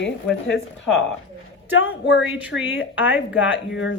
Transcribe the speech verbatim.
with his paw. Don't worry, Tree, I've got your